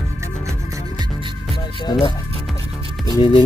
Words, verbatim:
Ano? Ibili